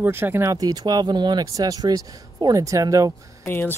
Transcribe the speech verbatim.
We're checking out the twelve in one accessories for Nintendo. And